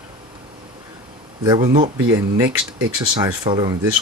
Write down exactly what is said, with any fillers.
There will not be a next exercise following this